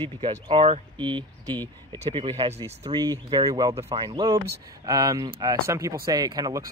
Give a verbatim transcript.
because R E D, it typically has these three very well-defined lobes. Um, uh, some people say it kind of looks